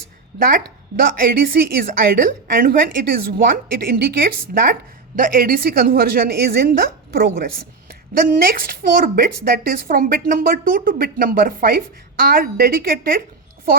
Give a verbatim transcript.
that the A D C is idle, and when it is one, it indicates that the A D C conversion is in the progress. The next four bits, that is from bit number two to bit number five, are dedicated